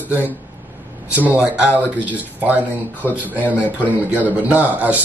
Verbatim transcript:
thing. Someone like Alec is just finding clips of anime and putting them together. But nah, as